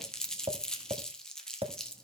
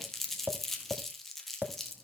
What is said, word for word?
(no speech)